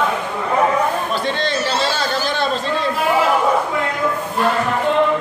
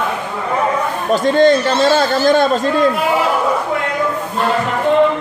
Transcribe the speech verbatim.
Pak Sidin, kamera, kamera, Pak Sidin.